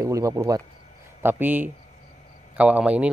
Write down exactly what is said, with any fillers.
lima puluh watt. Tapi kalau ama ini